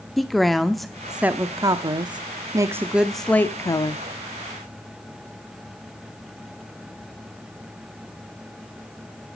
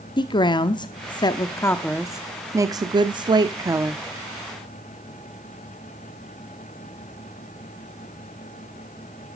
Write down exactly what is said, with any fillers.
Pea grounds set with copperas makes a good slate color.